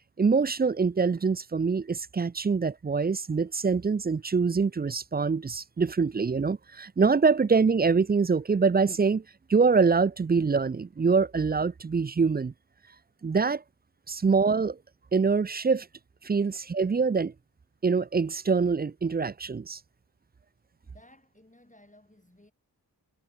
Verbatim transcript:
Emotional intelligence for me is catching that voice mid sentence and choosing to respond dis- differently, you know, not by pretending everything is okay, but by saying, you are allowed to be learning, you are allowed to be human. That small inner shift feels heavier than, you know, external in- interactions.